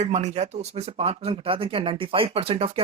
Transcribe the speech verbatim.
मानी जाए तो उसमें से पाँच परसेंट घटा दें क्या नाइन्टी फाइव परसेंट ऑफ क्या